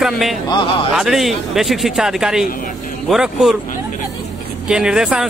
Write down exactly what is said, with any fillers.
क्रम में आदरणीय बेसिक शिक्षा अधिकारी गोरखपुर के निर्देशानुसार